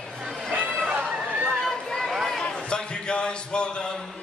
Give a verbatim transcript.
Thank you guys, well done.